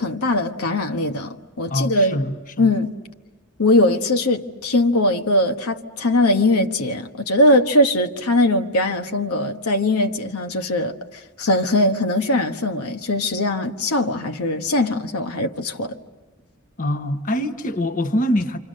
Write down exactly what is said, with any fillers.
很大的感染力的。我记啊，得，是是。嗯，我有一次去听过一个他参加的音乐节，我觉得确实他那种表演风格在音乐节上就是很很很能渲染氛围，就是实际上效果还是现场的效果还是不错的。啊，哎，这我我从来没看